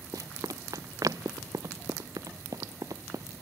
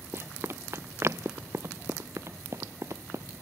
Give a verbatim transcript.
(no speech)